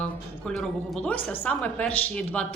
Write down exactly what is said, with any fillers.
кольорового волосся саме перші два